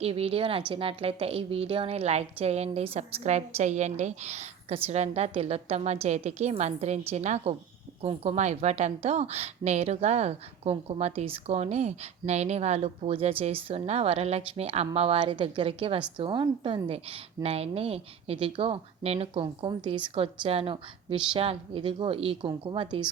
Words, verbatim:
ఈ వీడియో నచ్చినట్లయితే ఈ వీడియోని లైక్ చేయండి, సబ్స్క్రైబ్ చేయండి. చూడండి, తిలోత్తమ చేతికి మంత్రించిన కుంకుమ ఇవ్వటంతో నేరుగా కుంకుమ తీసుకొని నైని వాళ్ళు పూజ చేస్తున్న వరలక్ష్మి అమ్మవారి దగ్గరికి వస్తూ ఉంటుంది. నైని, ఇదిగో నేను కుంకుమ తీసుకొచ్చాను. విశాల్, ఇదిగో ఈ కుంకుమ తీసుకు